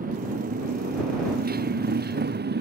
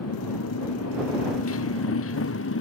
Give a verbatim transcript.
(no speech)